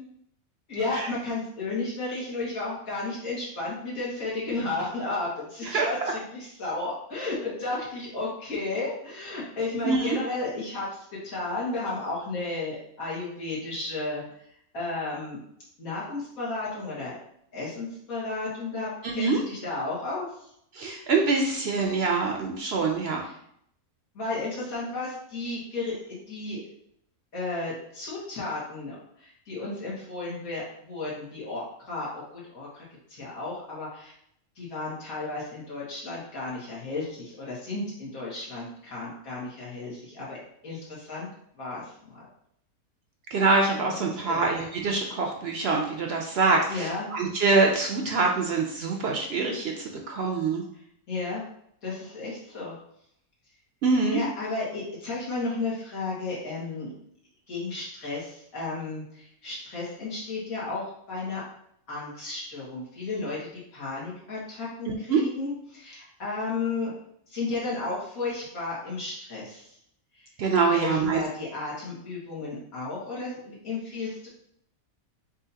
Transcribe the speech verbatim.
Ja, man kann's immer nicht mehr riechen, nur ich war auch gar nicht entspannt mit den fettigen Haaren abends. Ich war ziemlich sauer. Da dachte ich: „Okay.“ Ich meine, Mhm. generell, ich habe es getan. Wir haben auch 'ne ayurvedische, ähm, Nahrungsberatung oder Essensberatung gehabt. Mhm. Kennst du dich da auch aus? 'N bisschen, ja, hm, schon, ja. Weil interessant war's, die Geri die, äh, Zutaten, die uns empfohlen wer wurden, wie Okra oh gut, Okra gibt's hier auch, aber die waren teilweise in Deutschland gar nicht erhältlich oder sind in Deutschland gar gar nicht erhältlich, aber interessant war's mal. Genau, ich habe auch so 'n paar Genau. ayurvedische Kochbücher und wie du das sagst, Ja. manche Zutaten sind super schwierig hier zu bekommen, ne? Ja, das ist echt so. Mhm. Ja, aber j jetzt habe ich mal noch 'ne Frage, ähm, gegen Stress. Ähm, Stress entsteht ja auch bei 'ner Angststörung. Viele Leute, die Panikattacken Mhm. kriegen, ähm, sind ja dann auch furchtbar im Stress. Genau, ja, Helfen da meist die Atemübungen auch oder s empfiehlst